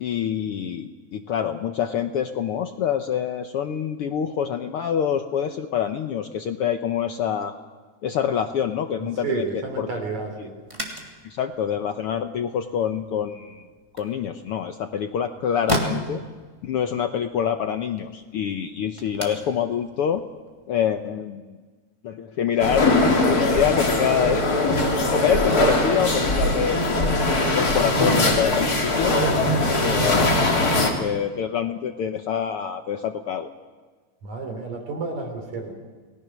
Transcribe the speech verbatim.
Y, y claro, mucha gente es como, ostras, eh, son dibujos animados, puede ser para niños, que siempre hay como esa, esa relación, ¿no? Que nunca Sí, tiene que... esa porque- mentalidad. Exacto, de relacionar dibujos con, con, con niños. No, esta película claramente no es una película para niños. Y, y si la ves como adulto, eh, la tienes que mirar con curiosidad, que tenga comer, que sea alegría o que tenga el corazón que, que realmente te deja, te deja tocado. Madre mía, la tumba de las luciérnagas.